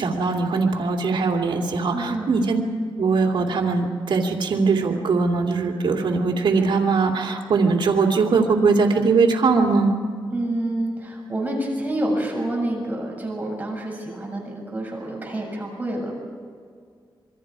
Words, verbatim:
想到你和你朋友其实还有联系哈，那你现在会不会和他们再去听这首歌呢？就是比如说你会推给他们啊，或你们之后聚会会不会在 KTV 唱呢？嗯，我们之前有说那个就我们当时喜欢的那个歌手有开演唱会了。